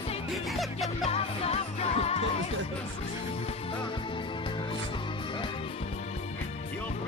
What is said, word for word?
You're not surprised.